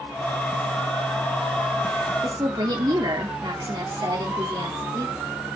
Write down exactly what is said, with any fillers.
Gusto mo bring it nearer, Maxineff said enthusiastically.